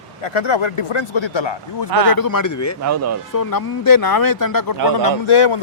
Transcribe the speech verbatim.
ಯಾಕಂದ್ರೆ ಅವರ difference ಗೊತ್ತಿತ್ತಲ್ಲ, use budget ಮಾಡಿದ್ವಿ. ಸೊ ನಮ್ದೇ ನಾವೇ ತಂಡ ಕೊಟ್ಕೊಂಡು ನಮ್ದೇ ಒಂದು